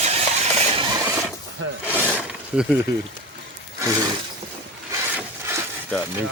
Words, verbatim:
Got me